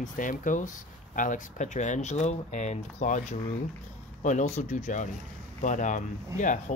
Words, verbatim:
Stamkos, Alex Pietrangelo, and Claude Giroux. Oh, and also Drew Doughty. But um, yeah.